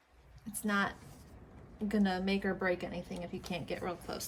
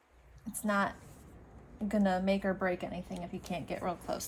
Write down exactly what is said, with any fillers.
it's not gonna make or break anything if you can't get real close.